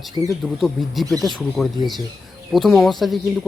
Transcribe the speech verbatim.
কিন্তু দ্রুত বৃদ্ধি পেতে শুরু করে দিয়েছে। প্রথম অবস্থাতেই কিন্তু